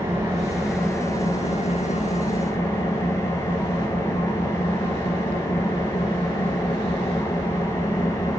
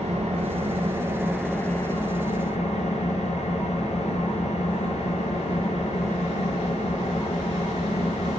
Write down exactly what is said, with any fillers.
(no speech)